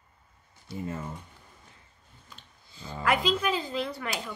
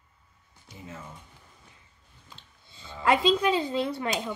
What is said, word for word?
you know. Uh, I think that his wings might help